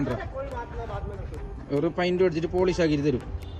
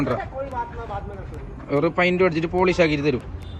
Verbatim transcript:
ഒരു പൈൻറ്റ് അടിച്ചിട്ട് പോളിഷ് ആക്കിയിട്ട് തരും.